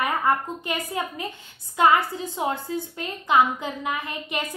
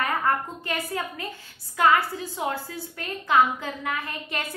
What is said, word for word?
आपको कैसे अपने स्कार्स रिसोर्सेज पे काम करना है, कैसे